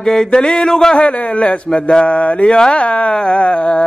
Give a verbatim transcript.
دليل وقهل الاسم الدالية